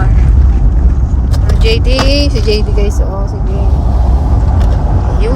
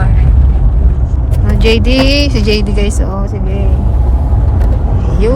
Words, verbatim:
J D, si J D guys. Oh, si J D.